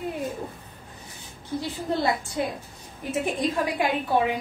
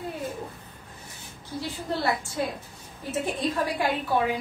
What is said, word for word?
কি যে সুন্দর লাগছে। এটাকে এইভাবে ক্যারি করেন